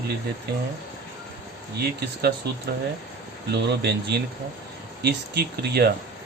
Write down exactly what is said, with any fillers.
ले लेते हैं। ये किसका सूत्र है? क्लोरोबेंजीन का। इसकी क्रिया